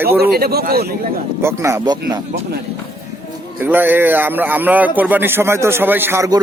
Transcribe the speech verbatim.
বকনা বকনা এগুলা আমরা আমরা কোরবানির সময় তো সবাই ষাঁড় গরু